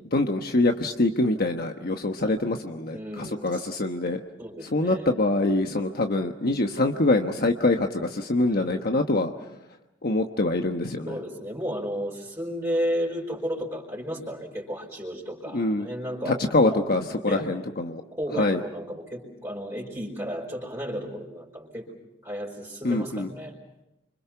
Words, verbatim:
どんどん集約していくみたいな予想されてますもんうね。過疎化ん、が進んで。そうでそうなったすね。場合、その多分にじゅうさん区外も再開発が進むんじゃないかなとは思ってはいるんですよね。そうですね。もうあの、進んでるところとかありますからね。結構八王子とか、あのうん。辺なんかは立なんか、川とかそこらね、辺とかも。郊外はい。の方なんかも結構、あの、駅からちょっと離れたところなんかも結構開発進んでますうんうん。からね。